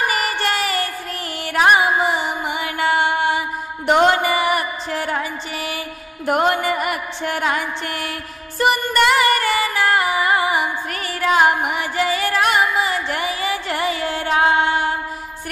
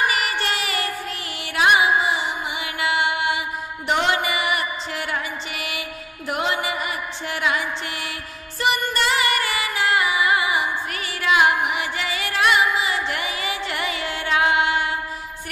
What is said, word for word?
जय श्रीराम म्हणा, दोन अक्षरांचे दोन अक्षरांचे सुंदर नाम श्रीराम जय राम जय जय राम।